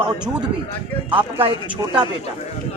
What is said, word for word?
बावजूद भी आपका एक छोटा बेटा